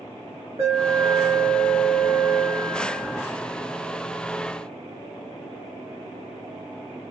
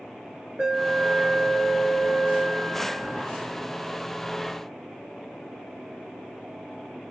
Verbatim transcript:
(no speech)